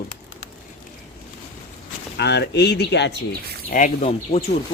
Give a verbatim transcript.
আর এই দিকে আছে একদম প্রচুর